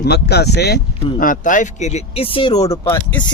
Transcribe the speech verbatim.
मक्का से ताइफ के लिए इसी रोड पर इसी